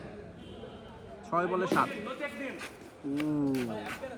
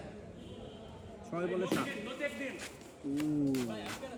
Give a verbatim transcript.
ছয় বলে সাত।